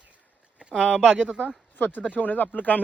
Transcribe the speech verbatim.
बागेत आता स्वच्छता ठेवण्याचं आपलं काम